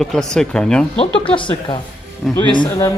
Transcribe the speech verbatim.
To klasyka, nie? No to klasyka. Mhm. Tu jest element